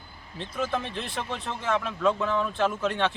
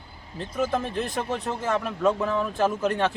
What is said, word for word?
મિત્રો તમે જોઈ શકો છો કે આપણે બ્લોગ બનાવવાનું ચાલુ કરી નાખ્યું